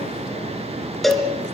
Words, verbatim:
(no speech)